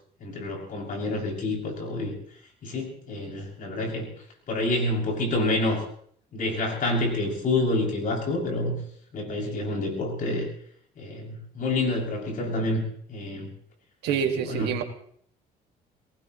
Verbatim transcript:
entre los compañeros de equipo, todo. Y, y sí, eh, la verdad que por ahí es un poquito menos desgastante que el fútbol y que el básquetbol, pero me parece que es un deporte eh, muy lindo de practicar también. Eh, sí, sí, sí. Bueno,